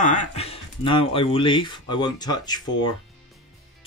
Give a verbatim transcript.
That now I will leave. I won't touch for